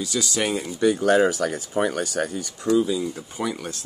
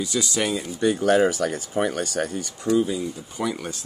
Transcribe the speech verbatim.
He's just saying it in big letters like it's pointless, that he's proving the pointlessness.